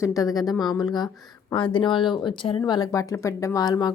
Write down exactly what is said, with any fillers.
ఉంటుంది కదా మామూలుగా మా వదిన వాళ్ళు వచ్చారని వాళ్ళకి బట్టలు పెట్టడం, వాళ్ళు మాకు